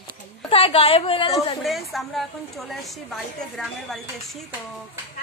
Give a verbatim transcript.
গায়েব হয়ে গেল। তো ফ্রেন্ডস আমরা এখন চলে এসেছি বাড়িতে, গ্রামের বাড়িতে এসেছি। তো